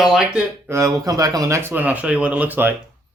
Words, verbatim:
I liked it. Uh, we'll come back on the next one and I'll show you what it looks like.